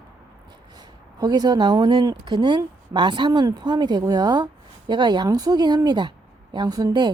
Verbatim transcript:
거기서 나오는 그는 마삼은 포함이 되고요. 얘가 양수긴 합니다. 양수인데